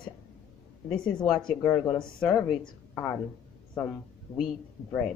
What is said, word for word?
this is what your girl gonna serve it on, some wheat bread.